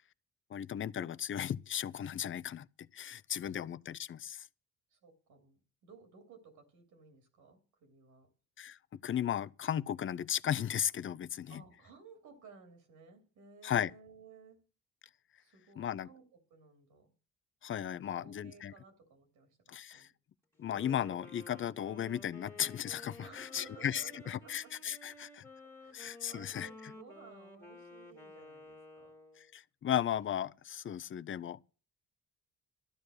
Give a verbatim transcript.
割とメンタルが強い証拠なんじゃないかなって自分では思ったりします。そうか。どどことか聞いてもいいんですか？国は。国、まあ、韓国なんで近いんですけど、別に。あ、韓国なんですね。へはい。え。すごい、まあ、なん韓国なんだ。はいはい、まあ、欧全然。米かなとか思ってました、勝手に。まあ、今の言い方だと欧米みたいになっちゃうんでたかもしんないですけど。すいません。ご飯美味しいじゃないですか。まあまあまあ、そうす、でも